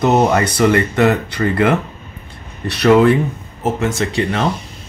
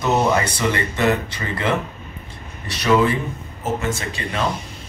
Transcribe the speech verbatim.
auto isolated trigger is showing open circuit now.